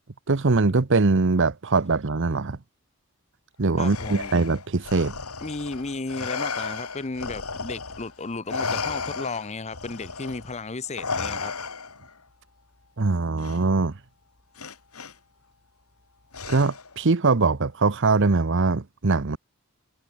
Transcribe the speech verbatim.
ก็คือมันก็เป็นแบบพอร์ตแบบนั้นน่ะเหรอครับหรือว่าครับผมมีอะไรแบบพิเศษมีมีอะไรมากกว่านั้นครับเป็นแบบเด็กหลุดหลุดออกมาจากห้องทดลองเงี้ยครับเป็นเด็กที่มีพลังวิเศษอย่างเงี้ยครับอ๋อก็พี่พอบอกแบบคร่าวๆได้ไหมว่าหนัง